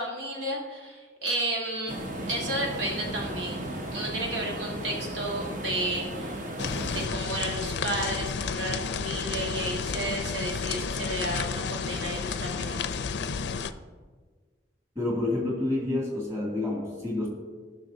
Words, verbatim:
Familia, eh, eso depende también. Uno tiene que ver el contexto de, de cómo eran los padres, cómo era la familia, y ahí se, se decide si se le da una condena y no también. Pero por ejemplo tú dirías, o sea, digamos, si los